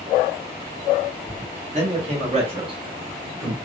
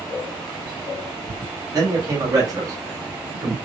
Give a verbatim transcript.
Then there came a retro.